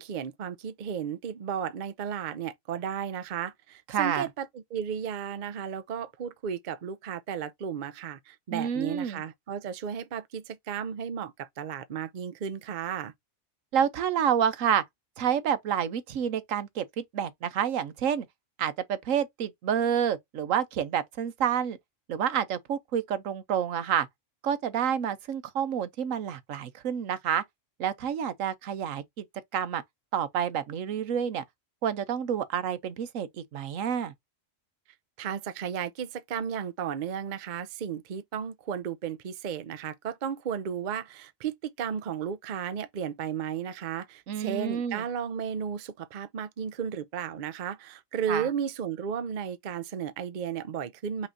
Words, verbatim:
เขียนความคิดเห็นติดบอร์ดในตลาดเนี่ยก็ได้นะคะ สังค่ะเกตปฏิกิริยานะคะแล้วก็พูดคุยกับลูกค้าแต่ละกลุ่มอะค่ะแบอืบนี้มนะคะก็จะช่วยให้ปรับกิจกรรมให้เหมาะกับตลาดมากยิ่งขึ้นค่ะ แล้วถ้าเราอะค่ะใช้แบบหลายวิธีในการเก็บฟีดแบ็กนะคะอย่างเช่นอาจจะประเภทติดเบอร์หรือว่าเขียนแบบสั้นๆหรือว่าอาจจะพูดคุยกันตรงๆอะค่ะก็จะได้มาซึ่งข้อมูลที่มันหลากหลายขึ้นนะคะแล้วถ้าอยากจะขยายกิจกรรมอะต่อไปแบบนี้เรื่อยๆเนี่ยควรจะต้องดูอะไรเป็นพิเศษอีกไหมอะถ้าจะขยายกิจกรรมอย่างต่อเนื่องนะคะสิ่งที่ต้องควรดูเป็นพิเศษนะคะก็ต้องควรดูว่าพฤติกรรมของลูกค้าเนี่ยเปลี่ยนไปไหมนะคะอืเช่นการลมองเมนูสุขภาพมากยิ่งขึ้นหรือเปล่านะคะหรือค่ะ มีส่วนร่วมในการเสนอไอเดียเนี่ยบ่อยขึ้นไหม